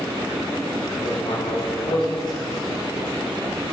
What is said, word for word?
(no speech)